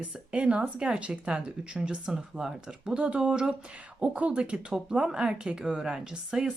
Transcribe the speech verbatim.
en az gerçekten de üçüncü sınıflardır. Bu da doğru. Okuldaki toplam erkek öğrenci sayısı